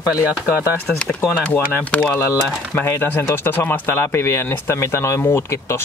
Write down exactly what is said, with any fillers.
Veli jatkaa tästä sitten konehuoneen puolelle. Mä heitän sen tuosta samasta läpiviennistä, mitä noin muutkin tossa